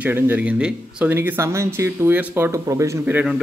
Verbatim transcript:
చేయడం జరిగింది. సో దీనికి సంబంధించి టూ ఇయర్స్ పాటు ప్రొబేషన్ పీరియడ్ ఉంటుంది.